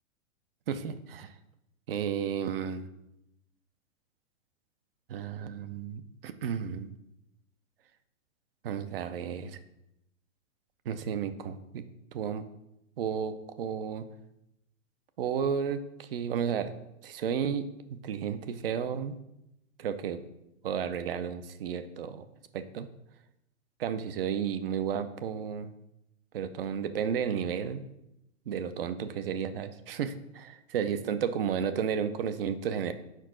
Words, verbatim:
Em, am, vamos a ver. No sé, me conflictúa un poco porque, vamos a ver, si soy inteligente y feo, creo que puedo arreglarlo en cierto aspecto. En cambio, si soy muy guapo, pero ton- depende del nivel de lo tonto que sería, ¿sabes? O sea, si es tonto como de no tener un conocimiento general